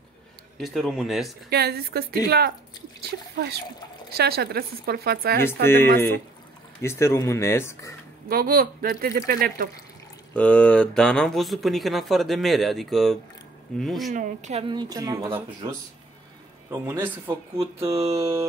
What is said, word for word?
Este românesc. I-am zis că sticla... Ce faci? Și așa trebuie să spăl fața aia este... asta de masă. Este românesc. Gogo, dă-te de pe laptop. Uh, dar n-am văzut pe nici în afară de mere, adică nu știu. Nu, chiar nici n-am văzut. Jos. Românesc făcut... Uh...